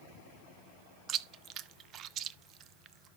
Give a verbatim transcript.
(no speech)